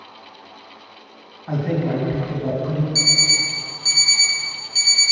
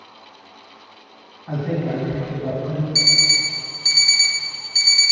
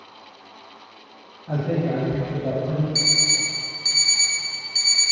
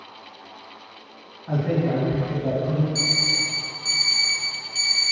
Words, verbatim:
I think I hit the button.